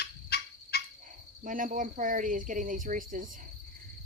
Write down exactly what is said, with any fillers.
my number one priority is getting these roosters